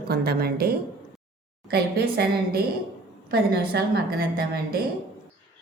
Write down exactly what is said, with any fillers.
కొందామండి. కలిపేసానండి. పది నిమిషాలు మగ్గనిద్దామండి.